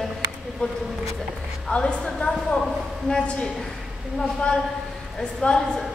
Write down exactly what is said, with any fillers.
i potruditi se. Ali isto tako, znači, ima par stvari